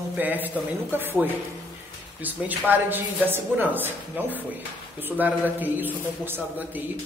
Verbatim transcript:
O P F também nunca foi, principalmente para a área de, da segurança, não foi. Eu sou da área da T I, sou concursado da T I,